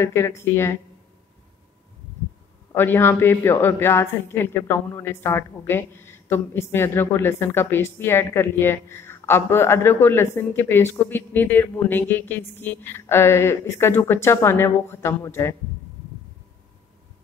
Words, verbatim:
करके रख लिया है और यहाँ पे प्याज हल्के हल्के ब्राउन होने स्टार्ट हो गए तो इसमें अदरक और लहसुन का पेस्ट भी ऐड कर लिया है। अब अदरक और लहसुन के पेस्ट को भी इतनी देर भूनेंगे कि इसकी इसका जो कच्चापन है वो ख़त्म हो जाए।